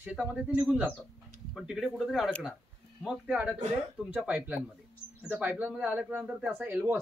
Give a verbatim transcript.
शेतामध्ये ते निघून जातात, पण तिकडे कुठेतरी अडकणार. मग ते अडकले तुमच्या पाईपलाईन मध्ये. त्या पाईपलाईन मध्ये अडकल्यानंतर ते असा एल्बो